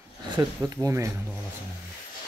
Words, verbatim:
ست بتبومين هذول اصلا.